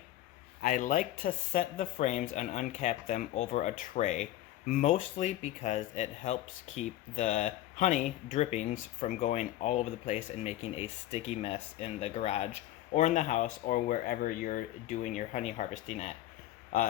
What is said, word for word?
I like to set the frames and uncap them over a tray, mostly because it helps keep the honey drippings from going all over the place and making a sticky mess in the garage or in the house or wherever you're doing your honey harvesting at. Uh,